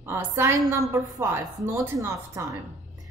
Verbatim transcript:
Uh, sign number five, not enough time.